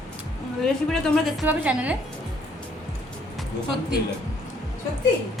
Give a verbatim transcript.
রেসিপিটা তোমরা দেখতে পাবে চ্যানেলে। সত্যি সত্যি